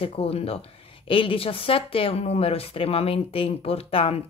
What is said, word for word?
secondo, e il diciassette è un numero estremamente importante